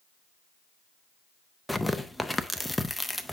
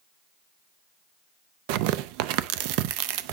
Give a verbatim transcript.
(no speech)